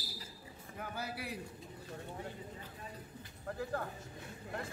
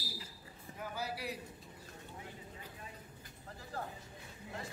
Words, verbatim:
Ya, baikin. Lanjut, Cak.